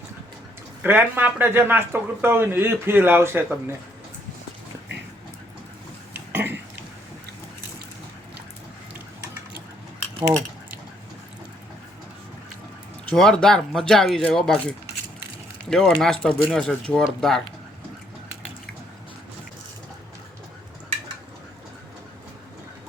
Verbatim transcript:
ટ્રેનમાં આપણે જે નાસ્તો કરતા હોય ને એ ફીલ આવશે તમને. ઓ જોરદાર, મજા આવી જાય. ઓ બાકી એવો નાસ્તો બન્યો છે જોરદાર.